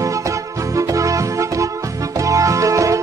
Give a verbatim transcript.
(no speech)